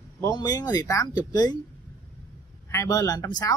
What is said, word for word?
bốn miếng thì tám mươi ký, hai bên là một trăm sáu mươi